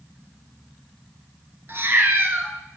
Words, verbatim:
(no speech)